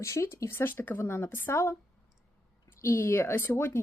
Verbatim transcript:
звучить, і все ж таки вона написала. І сьогодні